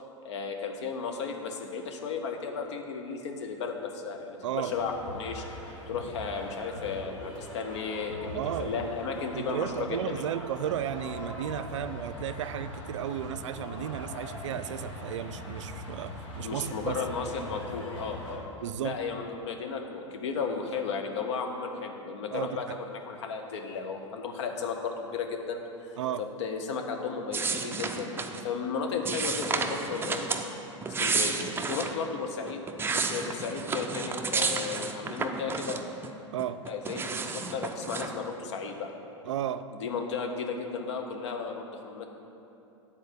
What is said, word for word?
آه كان فيها مصايف بس بعيده شويه، بعد كده بقى بتيجي بالليل تنزل البلد نفسها، يعني تتمشى بقى اه على الكورنيش، تروح آه مش عارف آه مستني كبده اه الفلاح، الاماكن دي بقى هي مشهوره جدا تعتبر زي يعني. القاهرة يعني مدينة، فاهم؟ وهتلاقي فيها حاجات كتير قوي، وناس عايشة على مدينة، ناس عايشة فيها أساسا، فهي مش مش مش مش مصر بس. مجرد مصيف مطروح، اه اه لا بالظبط. هي مدينه كبيره وحلوه يعني، جواها عموما حلو. لما اه تروح بقى تاكل هناك من حلقه ال... أو عندهم حلقه سمك برضه كبيره جدا، اه فالسمك عندهم مميز جدا. فمن المناطق الحلوه جدا برضه اسكندريه. ورحت برضه بورسعيد، بس بورسعيد زي آه، من منطقه كده اه آه، زي منطقه اسمها اسمها بورتو سعيد بقى. اه دي منطقه جديده جدا بقى، وكلها برضه حمامات